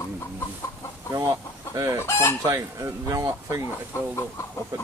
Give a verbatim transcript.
Do you know what? Uh, contain. Uh, do you know what thing that I filled up up at